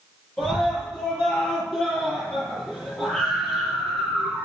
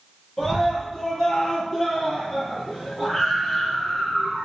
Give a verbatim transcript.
Vai, astronauta! Ah!